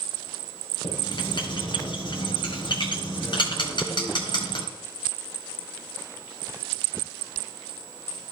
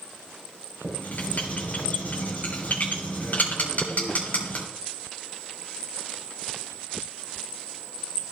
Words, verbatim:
(no speech)